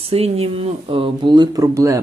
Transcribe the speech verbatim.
Синім були проблеми.